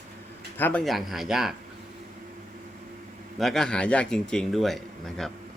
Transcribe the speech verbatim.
พระบางอย่างหายากแล้วก็หายากจริงๆด้วยนะครับ